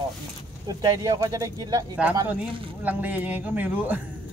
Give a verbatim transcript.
อึดใจเดียวเขาจะได้กินแล้วอีกสามตัวนี้ลังเลยังไงก็ไม่รู้